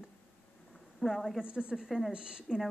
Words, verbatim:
well, I guess just to finish, you know,